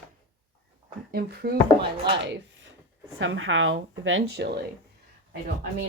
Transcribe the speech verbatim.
improve my life somehow eventually. I don't, I mean,